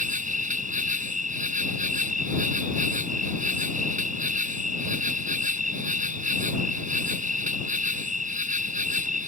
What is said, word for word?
(no speech)